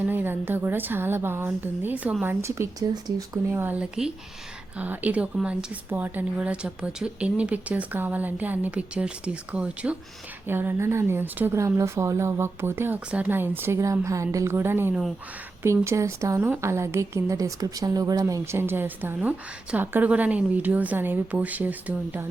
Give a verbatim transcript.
ఇదంతా కూడా చాలా బాగుంటుంది. సో మంచి పిక్చర్స్ తీసుకునే వాళ్ళకి ఇది ఒక మంచి స్పాట్ అని కూడా చెప్పొచ్చు. ఎన్ని పిక్చర్స్ కావాలంటే అన్ని పిక్చర్స్ తీసుకోవచ్చు. ఎవరైనా నన్ను ఇన్స్టాగ్రామ్లో ఫాలో అవ్వకపోతే ఒకసారి నా ఇన్స్టాగ్రామ్ హ్యాండిల్ కూడా నేను పింక్ చేస్తాను, అలాగే కింద డిస్క్రిప్షన్లో కూడా మెన్షన్ చేస్తాను. సో అక్కడ కూడా నేను వీడియోస్ అనేవి పోస్ట్ చేస్తూ ఉంటాను.